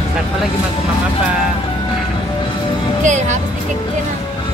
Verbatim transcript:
Sarpa lagi makan apa? Oke, habis dikit-dikit.